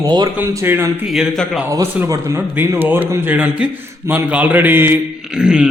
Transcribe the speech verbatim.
overcome చేయడానికి ఏదైతే అక్కడ అవస్థలు పడుతున్నారో దీన్ని ఓవర్కమ్ చేయడానికి మనకు ఆల్రెడీ